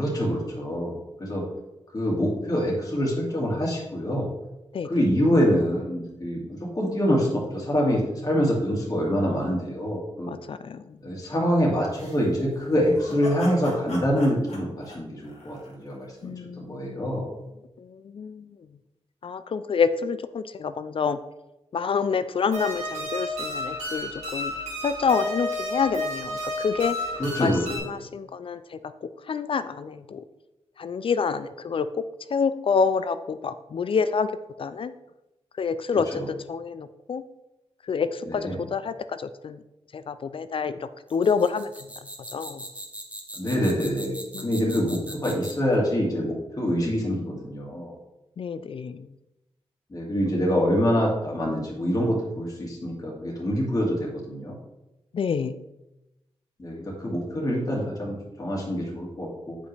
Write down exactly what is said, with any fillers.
그렇죠, 그렇죠. 그래서 그 목표 액수를 설정을 하시고요. 네. 그 이후에는 그 무조건 뛰어놀 수는 없죠. 사람이 살면서 변수가 얼마나 많은데요. 그 맞아요. 예 상황에 맞춰서 이제 그 액수를 향해서 간다는 느낌으로 가시는 게 좋을 것 같아요. 제가 말씀을 드렸던 거에요. 음. 아 그럼 그 액수를 쪼끔 제가 먼저 마음의 불안감을 잠재울 수 있는 액수를 쪼끔 설정을 해 놓긴 해야겠네요. 그러니까 그게 그렇죠, 그렇죠. 말씀하신 거는 제가 꼭 한 달 안에 뭐 단기간 안에 그걸 꼭 채울 거라고 막 무리해서 하기보다는 그 액수를 어쨌든 그렇죠. 정해 놓고 그 액수까지 네. 도달할 때까지 어쨌든 제가 뭐 매달 이렇게 노력을 하면 된다는 거죠? 네네네네. 근데 이제 그 목표가 있어야지 이제 목표 의식이 생기거든요. 네네. 네 그리고 이제 내가 얼마나 남았는지 뭐 이런 것도 볼 수 있으니까 그게 동기부여도 되거든요. 네. 네 그러니까 그 목표를 일단 가장 좀 정하시는 게 좋을 것 같고